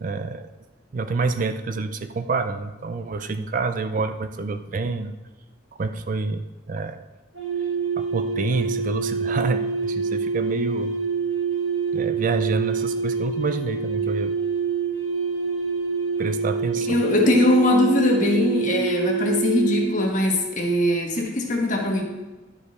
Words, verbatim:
É, e ela tem mais métricas ali para você ir comparando. Então, eu chego em casa, eu olho como é que foi meu treino, como é que foi é, a potência, a velocidade. Você fica meio é, viajando nessas coisas que eu nunca imaginei também que eu ia prestar atenção. Eu, eu tenho uma dúvida bem, é, vai parecer ridícula, mas é, sempre quis perguntar para alguém.